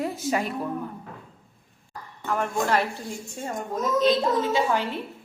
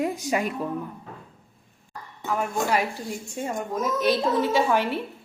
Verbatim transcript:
শাহি কোরমা। আমার বোন আরেকটু নিচ্ছে, আমার বোনের এইটুকু নিতে হয়নি,